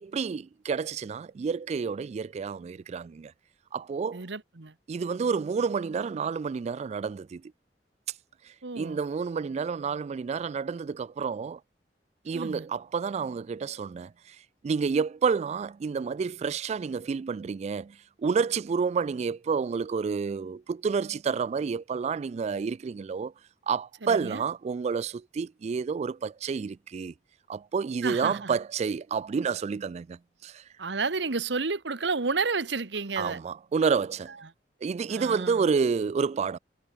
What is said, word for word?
எப்படி கிடைச்சுச்சுன்னா, இயற்கையோட இயற்கையா அவங்க இருக்கிறாங்கங்க. அப்போ சிறப்புங்க. இது வந்து ஒரு மூணு மணி நேரம், நாலு மணி நேரம் நடந்தது இது. ஓ! இந்த மூணு மணி நேரம், நாலு மணி நேரம் நடந்ததுக்கு அப்புறம், இவங்க சொல்லுங்க. அப்பதான் நான் அவங்க கிட்ட சொன்னேன். நீங்க எப்பல்லாம் இந்த மாதிரி ஃப்ரெஷ்ஷா நீங்க ஃபீல் பண்றீங்க, உணர்ச்சி பூர்வமா நீங்க எப்ப உங்களுக்கு ஒரு புத்துணர்ச்சி தர்ற மாரி எப்பல்லாம் நீங்க இருக்கிறீங்களோ, சரிங்க. அப்பல்லாம் உங்கள சுத்தி ஏதோ ஒரு பச்சை இருக்கு. அப்போ இதுதான் பச்சை அப்படின்னு நான் சொல்லி தந்தேங்க. அதாவது நீங்க சொல்லிக் குடுக்கல, உணர வச்சிருக்கீங்க அத. ஆமா. உணர வச்சேன். இது ஆ. இது வந்து ஒரு ஒரு பாடம்.